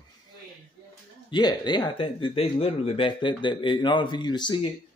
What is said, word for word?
Yeah, they had that. They literally back that. that in order for you to see it,